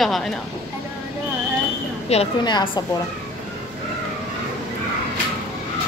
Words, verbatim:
انا انا يلا كوني على السبورة.